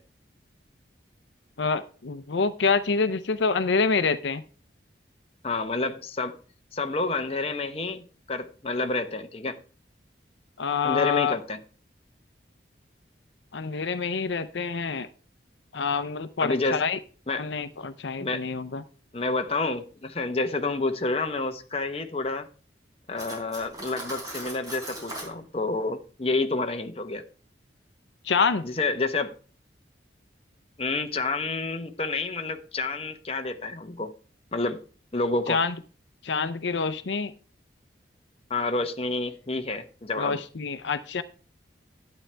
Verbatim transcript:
अ, वो क्या चीज है जिससे सब अंधेरे में ही रहते हैं? हाँ मतलब सब सब लोग अंधेरे में ही कर मतलब रहते हैं, ठीक है। अंधेरे में ही आ, करते हैं। अंधेरे में ही रहते हैं। आ, मतलब अभी जैसे परछाई। मैं नहीं, परछाई भी मैं नहीं होगा। मैं बताऊं जैसे तुम पूछ रहे हो मैं उसका ही थोड़ा अ, लगभग सिमिलर जैसा पूछ रहा हूँ, तो यही तुम्हारा हिंट हो गया। चांद। जैसे जैसे अब हम्म, चांद तो नहीं, मतलब चांद क्या देता है हमको, मतलब लोगों को। चांद। चांद की रोशनी। हाँ रोशनी ही है जवाब। रोशनी, अच्छा।